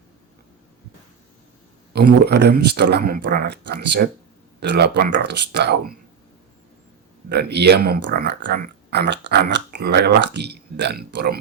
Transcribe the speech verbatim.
Umur Adam setelah memperanakan Set delapan ratus tahun, dan ia memperanakan anak-anak laki-laki dan perempuan.